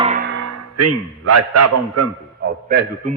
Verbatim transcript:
Sim, lá estava um canto, aos pés do túmulo.